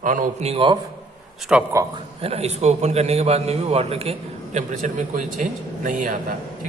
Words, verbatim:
On opening of stop Kock, है ना। इसको ओपन करने के बाद में भी वाटर के टेम्परेचर में कोई चेंज नहीं आता।